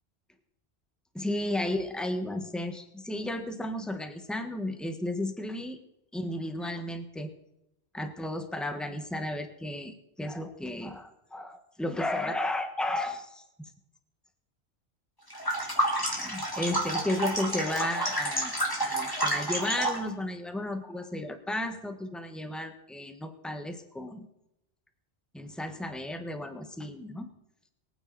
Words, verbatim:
Sí, ahí, ahí va a ser. Sí, ya ahorita estamos organizando. Es, les escribí individualmente a todos para organizar a ver qué, qué es lo que, lo que se va, este, qué es lo que se va a, a- a llevar. Unos van a llevar, bueno, tú vas a llevar pasta, otros van a llevar eh, nopales con en salsa verde o algo así, ¿no?